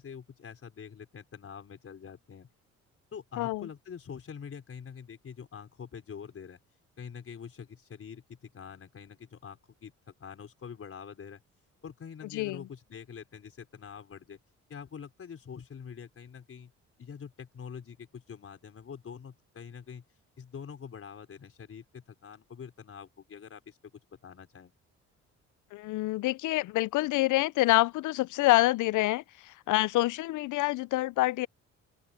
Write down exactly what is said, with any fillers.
से वो कुछ ऐसा देख लेते हैं, तनाव में चल जाते हैं। तो आपको हाँ। लगता है जो सोशल मीडिया कहीं न कहीं देखिए जो आँखों पे ज़ोर दे रहा है, कहीं न कहीं वो शगी शरीर की थकान है, कहीं न कहीं जो आँखों की थकान है उसको भी बढ़ावा दे रहा है। और कहीं न कहीं अगर वो जी। कुछ देख लेते हैं जिससे तनाव बढ़ जाए, क्या आपको लगता है जो सोशल मीडिया कहीं न कहीं या जो टेक्नोलॉजी के कुछ जो माध्यम है वो दोनों कहीं न कहीं इस दोनों को बढ़ावा दे रहे हैं, शरीर के थकान को भी और तनाव को भी? अगर आप इस पे कुछ बताना चाहें। उम, देखिए बिल्कुल दे रहे हैं, तनाव को तो सबसे ज़्यादा दे रहे हैं। अ, सोशल मीडिया जो थर्ड पार्टी